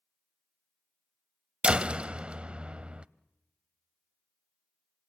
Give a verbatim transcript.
(no speech)